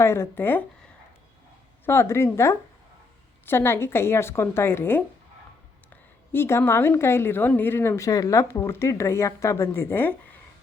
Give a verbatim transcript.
ಇರುತ್ತೆ. ಸೊ ಅದರಿಂದ ಚೆನ್ನಾಗಿ ಕೈ ಆಡಿಸ್ಕೊತಾ ಇರಿ. ಈಗ ಮಾವಿನಕಾಯಲ್ಲಿರೋ ನೀರಿನಂಶ ಎಲ್ಲ ಪೂರ್ತಿ ಡ್ರೈ ಆಗ್ತಾ ಬಂದಿದೆ.